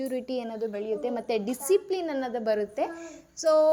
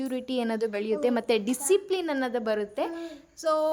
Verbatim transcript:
Maturity ಅನ್ನೋದು ಬೆಳೆಯುತ್ತೆ ಮತ್ತು ಡಿಸಿಪ್ಲಿನ್ ಅನ್ನೋದು ಬರುತ್ತೆ. ಸೊ